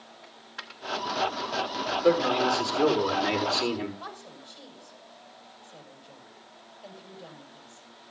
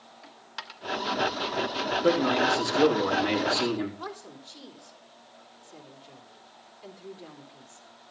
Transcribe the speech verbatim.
Certainly Missus Gilroy may have seen him. Have some cheese, said O'Joy, and threw down the piece.